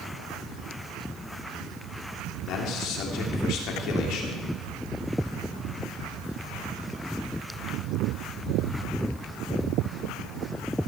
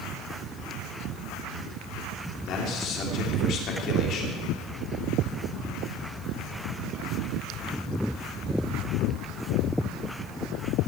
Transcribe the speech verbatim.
That is a subject for speculation.